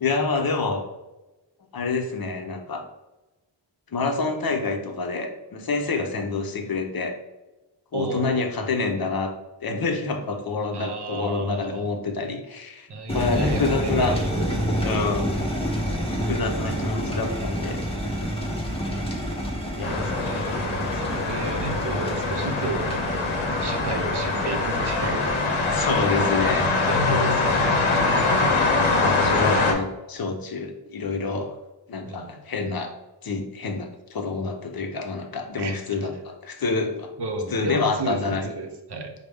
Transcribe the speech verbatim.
いや、まあ、でも、あれですね、なんか、マラソン大会とかで、先生が先導してくれて、大人には勝てねえんだなって、やっぱ心の中心の中で思ってたり、まあ、複雑な、うん、複雑な気持ちだったんで、いや、そうですね。小中いろいろなんか変なじ変な子供だったというか、まあなんかでも普通だった普通普通ではあったんじゃないですか。はい。